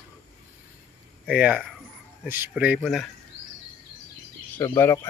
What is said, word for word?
Kaya spray mo na. So barok